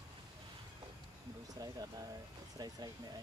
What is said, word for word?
Mình sấy cả đây, sấy sấy này